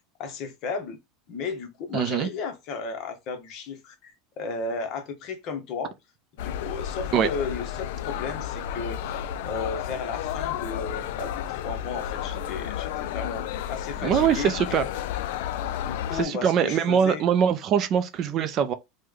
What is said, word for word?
assez faible, mais du coup, moi, Mmh mh. j'arrivais à faire à faire du chiffre, heu, à peu près comme toi. Du coup, sauf que Oui. le seul problème, c'est que, heu, vers la fin de, bah, des trois mois, en fait, j'étais j'étais vraiment assez Ouais, oui, c'est fatigué. super. Du C'est coup, bah, super, ce que mais je mais moi faisais moi moi franchement, ce que je voulais savoir